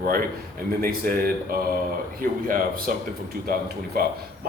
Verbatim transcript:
right? And then they said, uh, here we have something from two thousand twenty-five.